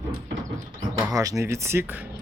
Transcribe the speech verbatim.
багажний відсік.